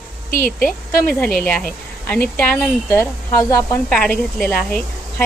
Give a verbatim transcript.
ती इथे कमी झालेली आहे. आणि त्यानंतर हा जो आपण पॅड घेतलेला आहे